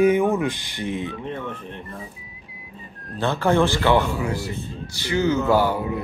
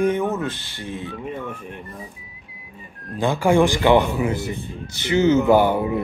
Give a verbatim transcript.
おるし、仲良しかはおるし、チューバーおる